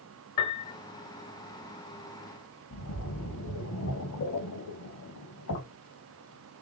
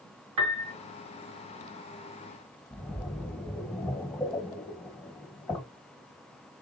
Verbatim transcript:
(no speech)